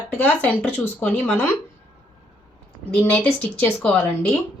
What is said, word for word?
కరెక్ట్గా సెంటర్ చూసుకొని మనం దీన్ని అయితే స్టిక్ చేసుకోవాలండి.